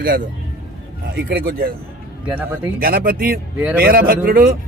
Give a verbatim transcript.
కాదు ఇక్కడికి వచ్చారు గణపతి గణపతి వీరభద్రుడు